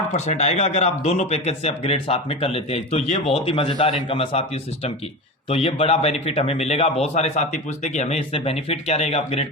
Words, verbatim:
Percent आएगा अगर आप दोनों पैकेज से अपग्रेड साथ में कर लेते हैं। तो ये बहुत ही मजेदार इनकम है साथियों सिस्टम की। तो ये बड़ा बेनिफिट हमें मिलेगा। बहुत सारे साथी पूछते कि हमें इससे बेनिफिट क्या रहेगा अपग्रेड